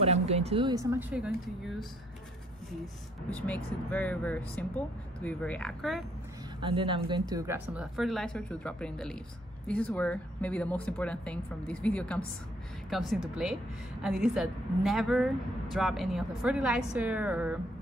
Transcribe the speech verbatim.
What I'm going to do is I'm actually going to use this, which makes it very, very simple to be very accurate. And then I'm going to grab some of that fertilizer to drop it in the leaves. This is where maybe the most important thing from this video comes comes into play, and it is that never drop any of the fertilizer or